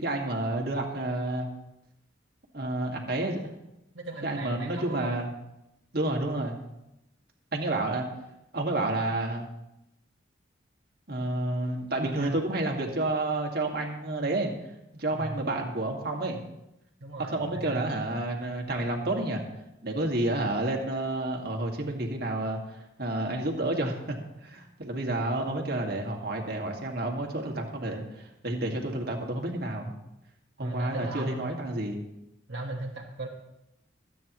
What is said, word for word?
cái anh mà đưa ạc ờ, ờ, ạc ấy, Nó trong cái anh anime mà này nói chung đúng không? là đúng rồi đúng rồi. Anh ấy bảo là ông ấy bảo là ờ, tại bình thường thì tôi cũng hay làm việc cho cho ông anh đấy ấy, cho ông anh mà bạn của ông Phong ấy. Đúng Ông rồi, xong ông ông mới kêu là ấy. hả, thằng này làm tốt đấy nhỉ, để có gì hả lên ờ, ở Hồ Chí Minh thì khi nào ờ, anh giúp đỡ cho. Tức là bây giờ ông mới kêu là để hỏi để hỏi xem là ông có chỗ thực tập không, để để, để cho tôi thực tập mà tôi không biết thế nào. Hôm Rồi qua là giờ chưa thấy nói tăng gì. là ông định thực tập cơ.